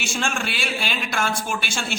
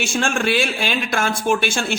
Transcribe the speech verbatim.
national rail and transportation